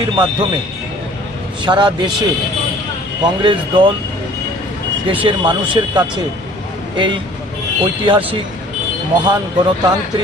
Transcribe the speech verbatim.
এর মাধ্যমে সারা দেশে কংগ্রেস দল দেশের মানুষের কাছে এই ঐতিহাসিক মহান গণতান্ত্রিক